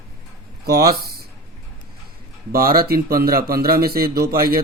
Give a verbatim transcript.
cos बारह तीन पंद्रह, पंद्रह में से दो पाई गया